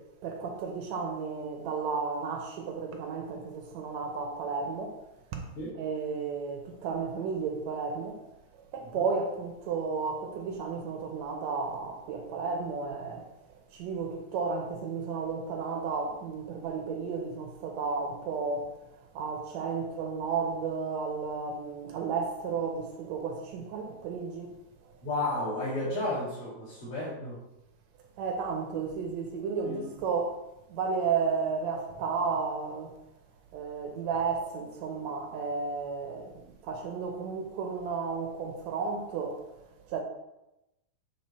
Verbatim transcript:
per quattordici anni dalla nascita praticamente, anche se sono nata a Palermo, sì. E tutta la mia famiglia è di Palermo, e poi appunto a quattordici anni sono tornata qui a Palermo e ci vivo tuttora, anche se mi sono allontanata per vari periodi, sono stata un po' al centro, al nord, al, all'estero, ho vissuto quasi cinque anni a Parigi. Wow, hai viaggiato insomma, stupendo! Eh, tanto, sì, sì, sì, quindi ho visto varie realtà eh, diverse, insomma, eh, facendo comunque una, un confronto, cioè